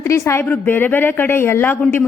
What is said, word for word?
ಮಂತ್ರಿ ಸಾಹೇಬ್ರು ಬೇರೆ ಬೇರೆ ಕಡೆ ಎಲ್ಲಾ ಗುಂಡಿ